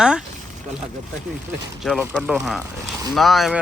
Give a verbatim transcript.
ਹੈ ਚਲੋ ਕੱਢੋ ਹਾਂ ਨਾ ਐਵੇਂ